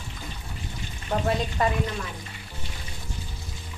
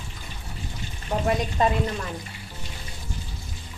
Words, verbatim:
Babalik pa rin naman.